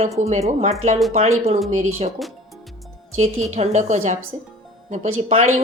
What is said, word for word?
બરફ ઉમેરવો, માટલાનું પાણી પણ ઉમેરી શકું જેથી ઠંડક જ આપશે. ને પછી પાણી